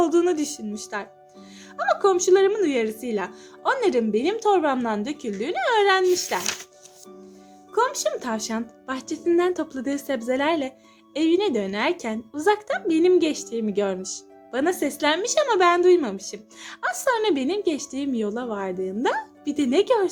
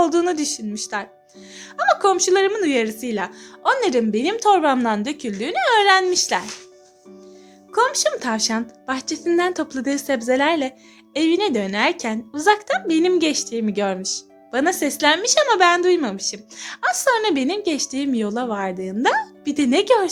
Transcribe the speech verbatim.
olduğunu düşünmüşler. Ama komşularımın uyarısıyla onların benim torbamdan döküldüğünü öğrenmişler. Komşum tavşan bahçesinden topladığı sebzelerle evine dönerken uzaktan benim geçtiğimi görmüş. Bana seslenmiş ama ben duymamışım. Az sonra benim geçtiğim yola vardığında bir de ne görsün?